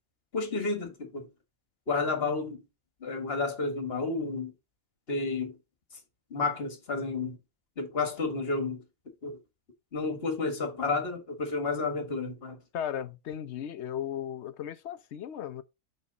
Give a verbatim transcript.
custo de vida, tipo, guardar baú, guardar as coisas no baú, ter máquinas que fazem tipo, quase tudo no jogo. Tipo, não curto muito essa parada, eu prefiro mais a aventura. Mas... Cara, entendi. Eu, eu também sou assim, mano.